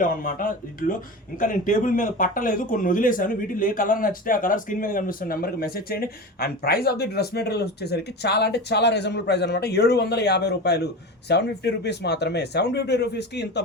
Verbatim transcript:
అనమాట. వీటిలో ఇంకా నేను టేబుల్ మీద పట్టలేదు, కొన్ని వదిలేసాను. వీటిలో ఏ కలర్ నచ్చితే ఆ కలర్ స్క్రీన్ మీద కనిపిస్తున్న నెంబర్కి మెసేజ్ చేయండి. And price of the dress material వచ్చేసరికి చాలా అంటే చాలా రీజనబుల్ ప్రైస్ అనమాట. ఏడు వందల యాభై రూపాయలు, సెవెన్ ఫిఫ్టీ రూపీస్ మాత్రమే. సెవెన్ ఫిఫ్టీ రూపీస్కి ఇంత